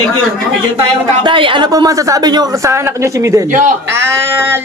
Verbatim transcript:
Thank you. Bigyan tayo ng tao. Tay, ano po masasabi nyo sa anak nyo si Midel? Ah,